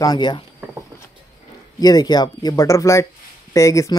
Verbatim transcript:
कहाँ गया, ये देखिए आप, ये बटरफ्लाई टैग इसमें